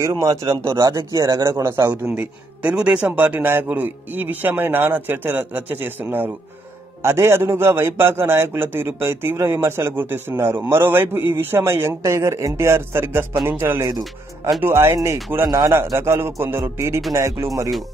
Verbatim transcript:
పేరు మార్చడంతో రాజకీయ రగడ కొనసాగుతుంది. తెలుగుదేశం పార్టీ నాయకుడు ఈ విషయమై నానా చర్చ రచ్చ చేస్తున్నారు. అదే అదునుగా వైపాక నాయకుల తీరుపై తీవ్ర విమర్శలు గుర్తిస్తున్నారు. మరోవైపు ఈ విషయమై యంగ్ టైగర్ ఎన్టీఆర్ సరిగ్గా స్పందించడం లేదు అంటూ ఆయన్ని కూడా నానా రకాలుగా కొందరు టీడీపీ నాయకులు మరియు